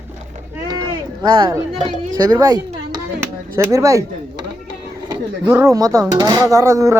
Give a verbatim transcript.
షబీర్ భాయ్ షబీర్ భాయ్ దుర్రు మొత్తం జర్ర జర్ర దూర